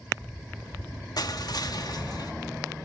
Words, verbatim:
(no speech)